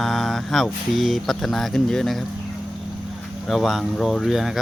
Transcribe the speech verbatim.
ห้าหกปีพัฒนาขึ้นเยอะนะครับระหว่างรอเรือนะครับ